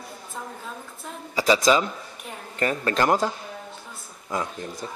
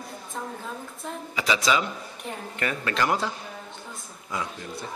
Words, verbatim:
צם גם קצת. אתה צם? כן. כן? בן כמה אתה? שלוש עשרה. אה, זה